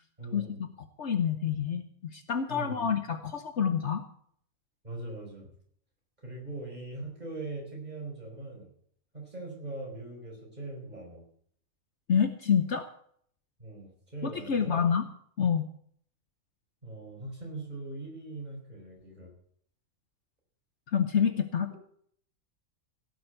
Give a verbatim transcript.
도시가 커 보이네 되게. 역시 음. 땅덩어리가 커서 그런가? 맞아, 맞아. 그리고 이 학교의 특이한 점은 학생 수가 미국에서 제일 많어. 예? 진짜? 음, 제일 어떻게 많고, 많아? 어. 어, 학생 수 일 위인 학교야, 여기가. 그럼 재밌겠다.